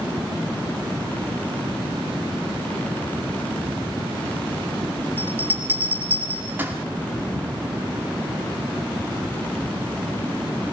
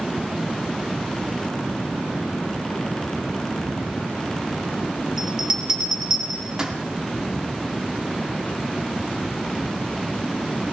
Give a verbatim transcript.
(no speech)